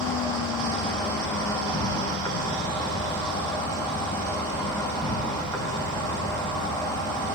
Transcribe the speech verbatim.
(no speech)